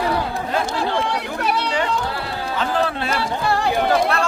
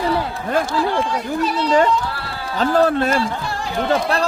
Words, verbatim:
네? 여기 있는데? 안 나왔네. 모자 빨아.